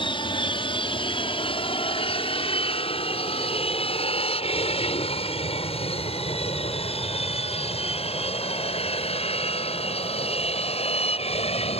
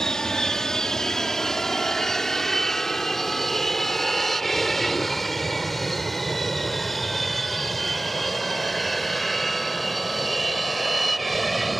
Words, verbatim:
(no speech)